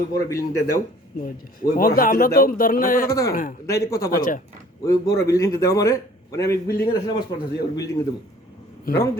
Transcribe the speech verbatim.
ওই বড় বিল্ডিংটা দাও ওই বড় আমরা তো ধরনা ডাইরেক্ট কথা বলো ওই বড় বিল্ডিংটা দাও আমারে মানে আমি বিল্ডিং এর নামাজ পড়তেছি ওই বিল্ডিং এ দেব রং